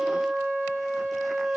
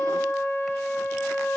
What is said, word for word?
(no speech)